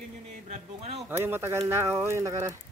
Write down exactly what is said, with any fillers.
Yun yun ni Brad Bong ano? Oh, yung matagal na, oh, yung nakara